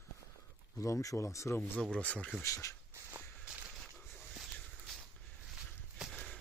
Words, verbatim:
bulanmış olan sıramız da burası arkadaşlar.